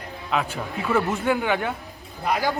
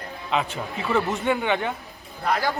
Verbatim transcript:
আচ্ছা, কি করে বুঝলেন রাজা? রাজা